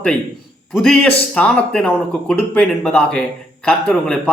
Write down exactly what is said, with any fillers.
புதிய ஸ்தானத்தை நான் உனக்கு கொடுப்பேன் என்பதாக கர்த்தர் உங்களை